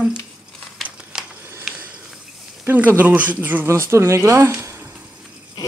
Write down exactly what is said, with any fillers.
Пинка дружба, настольная игра.